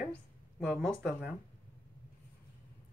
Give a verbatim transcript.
Well, most of them.